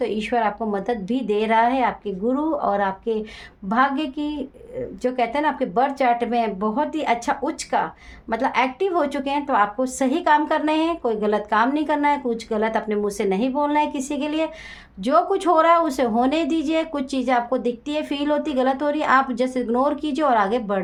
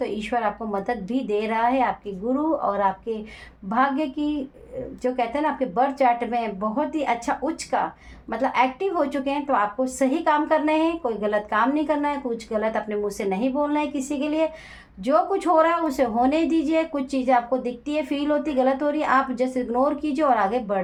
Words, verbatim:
तो ईश्वर आपको मदद भी दे रहा है। आपके गुरु और आपके भाग्य की जो कहते हैं ना, आपके बर्थ चार्ट में बहुत ही अच्छा उच्च का मतलब एक्टिव हो चुके हैं। तो आपको सही काम करने हैं, कोई गलत काम नहीं करना है, कुछ गलत अपने मुंह से नहीं बोलना है किसी के लिए। जो कुछ हो रहा है उसे होने दीजिए। कुछ चीज़ें आपको दिखती है, फील होती, गलत हो रही है, आप जस्ट इग्नोर कीजिए और आगे बढ़